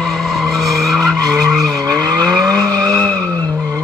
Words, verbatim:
(no speech)